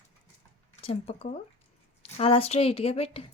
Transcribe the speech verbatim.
చెంపకు అలా స్ట్రైట్గా పెట్టు.